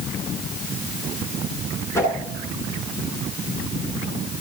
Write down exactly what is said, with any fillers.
(no speech)